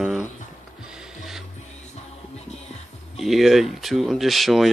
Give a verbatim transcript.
Uh, yeah, YouTube, I'm just showing